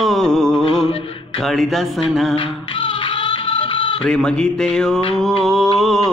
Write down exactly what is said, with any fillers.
ಕಾಳಿದಾಸನ ಪ್ರೇಮ ಗೀತೆಯೋ